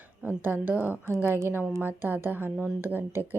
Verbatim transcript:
ಅಂತಂದು ಹಾಗಾಗಿ ನಾವು ಮತ್ತು ಅದ ಹನ್ನೊಂದು ಗಂಟೆಗೆ